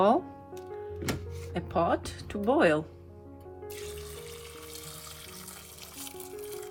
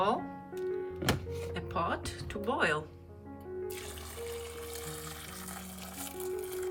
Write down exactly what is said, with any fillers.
a pot to boil.